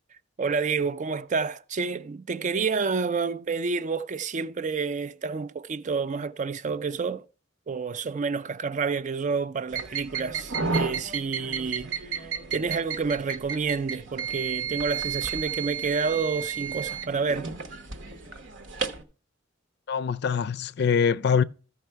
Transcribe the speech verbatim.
Hola Diego, ¿cómo estás? Che, te quería pedir vos que siempre estás un poquito más actualizado que yo, o sos menos cascarrabia que yo para las películas, eh, si tenés algo que me recomiendes, porque tengo la sensación de que me he quedado sin cosas para ver. ¿Cómo estás, eh, Pablo?